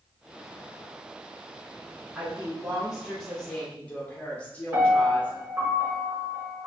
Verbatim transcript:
I keep long strips of zinc into a pair of steel jaws.